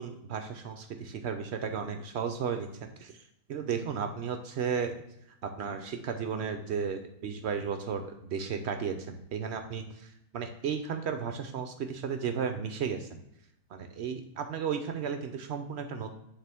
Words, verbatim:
উম ভাষা সংস্কৃতি শিখার বিষয়টাকে অনেক সহজভাবে নিচ্ছেন। কিন্তু দেখুন আপনি হচ্ছে আপনার শিক্ষা জীবনের যে বিশ বাইশ বছর দেশে কাটিয়েছেন। এখানে আপনি মানে এইখানকার ভাষা সংস্কৃতির সাথে যেভাবে মিশে গেছেন, মানে এই আপনাকে ঐখানে গেলে কিন্তু সম্পূর্ণ একটা নত